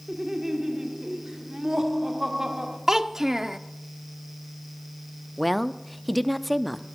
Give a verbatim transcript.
Actor. Well, he did not say much.